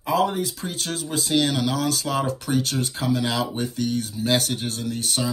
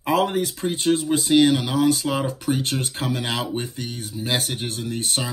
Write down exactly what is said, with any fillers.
all of these preachers, we're seeing an onslaught of preachers coming out with these messages and these sermons.